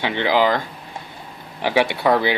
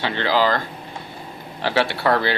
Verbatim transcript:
one hundred R. I've got the carburetor